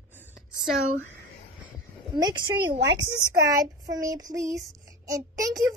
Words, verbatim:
So make sure you like, subscribe for me, please. And thank you